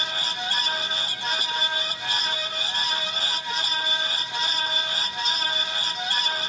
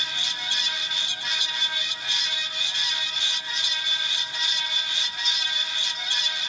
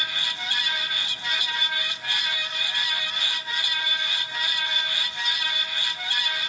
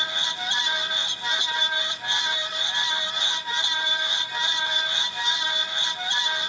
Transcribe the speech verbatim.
(no speech)